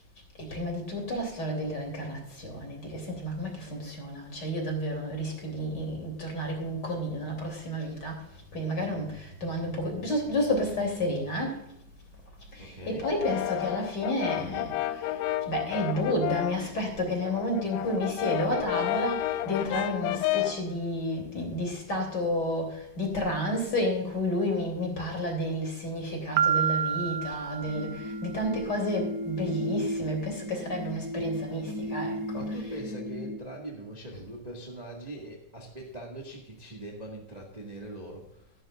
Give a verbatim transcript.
E prima di tutto la storia delle reincarnazioni, dire senti ma com'è che funziona? Cioè io davvero rischio di tornare come un conino nella prossima vita, quindi magari un, domande un po' giusto, giusto per stare serena, eh? Okay. E poi penso che alla fine, beh, è il Buddha, mi aspetto che nel momento in cui mi siedo a tavola di entrare in una specie di, di, di stato di trance in cui lui mi, mi parla del significato della vita, del, di tante cose bellissime. Penso che sarebbe un'esperienza mistica, ecco. Tu pensa che entrambi abbiamo scelto due personaggi e aspettandoci che ci debbano intrattenere loro.